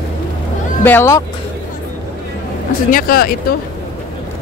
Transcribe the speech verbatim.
belok, maksudnya ke itu